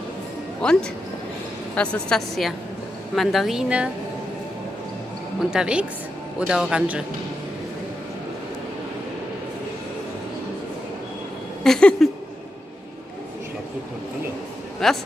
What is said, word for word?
Und? Was ist das hier? Mandarine unterwegs oder Orange? Was?